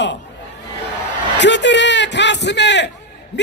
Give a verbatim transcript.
그들의 가슴에